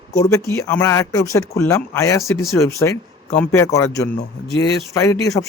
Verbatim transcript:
করবে কি, আমরা আরেকটা ওয়েবসাইট খুললাম, আইআরসিটিসির ওয়েবসাইট, কম্পেয়ার করার জন্য যে ফ্লাইট টিকিট সব